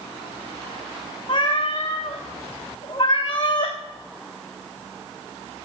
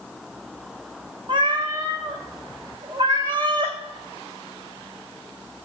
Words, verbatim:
(no speech)